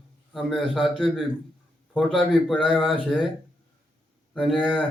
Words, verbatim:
અમે સાથે બી ફોટા બી પડાવ્યા છે અને